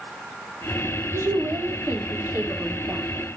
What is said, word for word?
You really think you're capable of that?